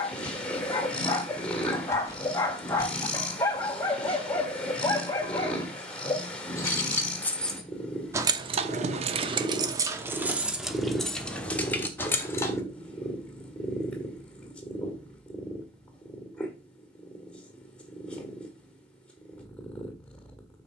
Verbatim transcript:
(no speech)